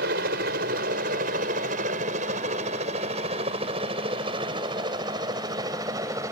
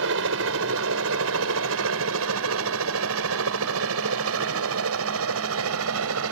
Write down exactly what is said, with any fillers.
(no speech)